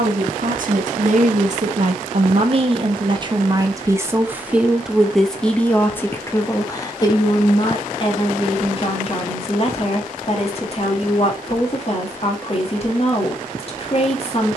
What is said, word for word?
Unfortunately, is it like a mummy and the letter might be so filled with this idiotic drivel that you will not ever read in John Johnny's letter. That is to tell you what both of us are crazy to know. To create some